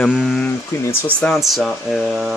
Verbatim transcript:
Um, quindi in sostanza eh,